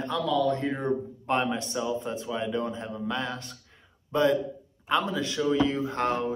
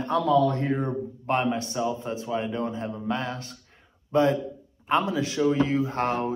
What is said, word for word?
I'm all here by myself. That's why I don't have a mask. But I'm going to show you how